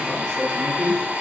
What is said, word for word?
unfortunately